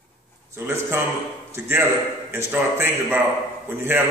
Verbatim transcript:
So let's come together and start thinking about when you have